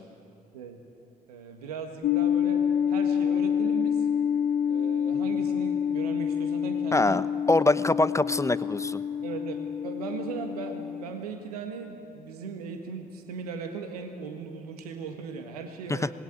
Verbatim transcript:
Evet. Ee, birazcık daha böyle her şeyi öğretelim biz. Ee, hangisini yönelmek istiyorsan ben kendim... Ha, oradaki kapan kapısını ne kapatıyorsun? Evet, evet. Ben mesela ben, ben belki de hani bizim eğitim sistemiyle alakalı en olumlu bulduğum şey bu olabilir yani. Her şeyi